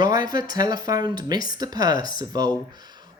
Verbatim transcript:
driver telephoned Mister Percival.